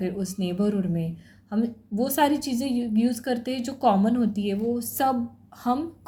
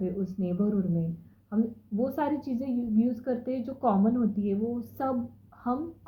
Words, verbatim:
फिर उस नेबरहुड में हम वो सारी चीज़ें यूज़ करते हैं जो कॉमन होती है, वो सब हम